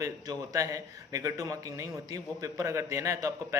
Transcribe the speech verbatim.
जो होता है नेगेटिव मार्किंग नहीं होती। वो पेपर अगर देना है तो आपको